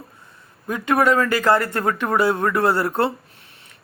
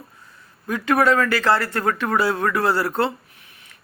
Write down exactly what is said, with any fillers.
விட்டுவிட வேண்டிய காரியத்தை விட்டு விட விடுவதற்கும்